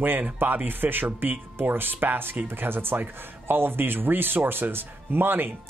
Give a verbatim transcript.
when Bobby Fischer beat Boris Spassky, because it's like all of these resources, money,